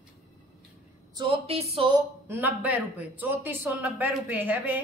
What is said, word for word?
चौंतीस सौ नब्बे रुपए चौंतीस सौ नब्बे रुपए है वे।